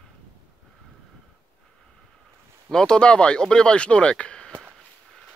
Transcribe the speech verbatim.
No to dawaj, obrywaj sznurek.